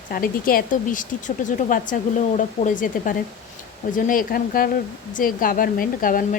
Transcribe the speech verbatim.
চারিদিকে এত বৃষ্টি, ছোট ছোট বাচ্চাগুলো ওরা পড়ে যেতে পারে। ওই জন্য এখানকার যে গভর্নমেন্ট গভর্নমেন্ট